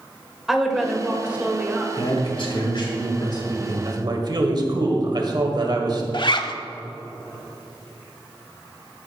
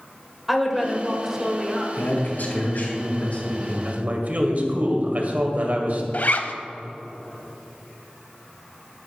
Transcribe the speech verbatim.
I would rather walk slowly up. As my feelings cooled, I saw that I was